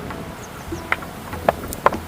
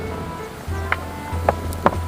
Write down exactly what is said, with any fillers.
(no speech)